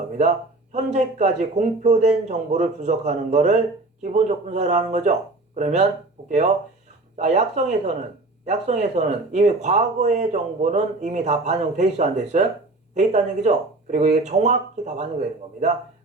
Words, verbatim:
겁니다. 현재까지 공표된 정보를 분석하는 것을 기본적 분석을 하는 거죠. 그러면 볼게요. 자, 약성에서는 약성에서는 이미 과거의 정보는 이미 다 반영돼 있어, 안 돼 있어요? 돼 있다는 얘기죠. 그리고 이게 정확히 다 반영되는 겁니다.